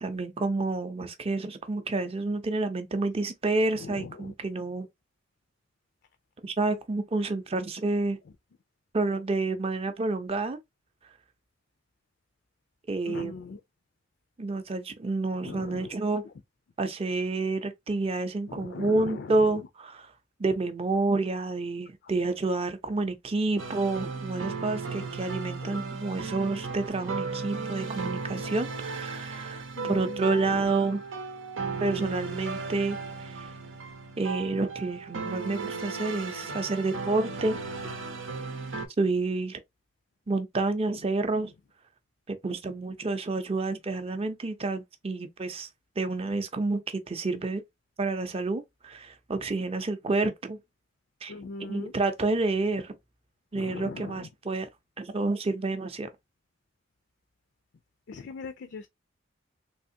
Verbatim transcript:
También como, más que eso, es como que a veces uno tiene la mente muy dispersa y como que no, no sabe cómo concentrarse prolo- de manera prolongada. Eh, nos, ha hecho- nos han hecho hacer actividades en conjunto, de memoria, de, de ayudar como en equipo, como esas cosas que, que alimentan como esos de trabajo en equipo, de comunicación. Por otro lado, personalmente, eh, lo que a mí más me gusta hacer es hacer deporte, subir montañas, cerros. Me gusta mucho, eso ayuda a despejar la mente y tal, y pues de una vez como que te sirve para la salud, oxigenas el cuerpo y Ujú. trato de leer, leer lo que más pueda, eso sirve demasiado. Es que mira que yo